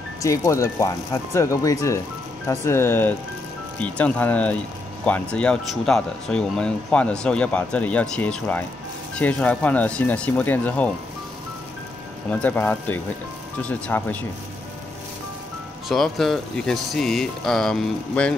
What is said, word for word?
接过的管，它这个位置它是比正常的管子要粗大的，所以我们换的时候要把这里要切出来，切出来换了新的吸墨垫之后，我们再把它怼回，就是插回去。So after you can see, um, when